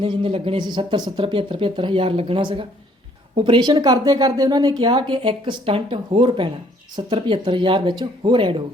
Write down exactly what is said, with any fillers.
ਜਿੰਨੇ ਲੱਗਣੇ ਸੀ ਸੱਤਰ ਸੱਤਰ ਪਝੱਤਰ ਪਝੱਤਰ ਹਜ਼ਾਰ ਲੱਗਣਾ ਸੀਗਾ। ਆਪਰੇਸ਼ਨ ਕਰਦੇ ਕਰਦੇ ਉਹਨਾਂ ਨੇ ਕਿਹਾ ਕਿ ਇੱਕ ਸਟੰਟ ਹੋਰ ਪੈਣਾ, ਸੱਤਰ ਪਝੱਤਰ ਹਜ਼ਾਰ ਵਿੱਚ ਹੋਰ ਐਡ ਹੋ ਗਿਆ।